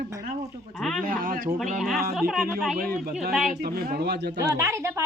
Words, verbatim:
ભણાવો તો પછી આ છોકરાને આ દીકરીઓ ભાઈ બધા તમે ભણવા જતા